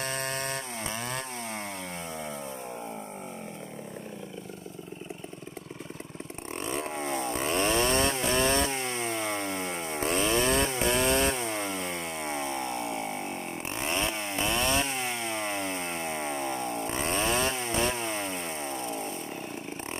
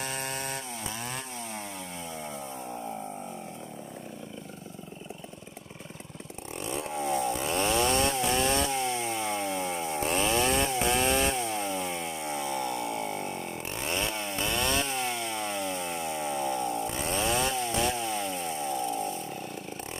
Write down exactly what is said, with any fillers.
(no speech)